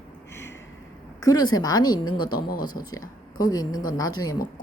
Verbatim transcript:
그릇에 많이 있는 거 떠먹어, 서주야. 거기 있는 건 나중에 먹고.